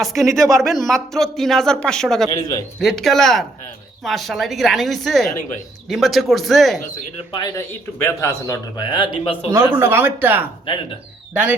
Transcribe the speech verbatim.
আজকে নিতে পারবেন মাত্র তিন হাজার পাঁচশো টাকা। রেড কালার, মাশাআল্লাহ, এটা কি রানিং হইছে? রানিং ভাই, ডিম বাচ্চা করছে? এটার পায়টা একটু ব্যথা আছে, নটর পায়। হ্যাঁ, ডিম বাচ্চা নরকুন্ডা বামেরটা, ডানেরটা, ডানে